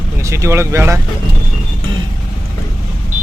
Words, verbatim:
ಹಿಂಗೆ ಸಿಟಿ ಒಳಗೆ ಬೇಡ.